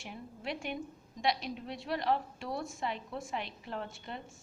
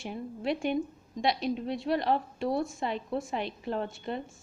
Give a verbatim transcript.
within the individual of those psychopsychological